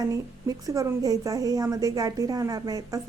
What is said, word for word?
आणि मिक्स करून घ्यायचं आहे, यामध्ये गाठी राहणार नाहीत. असं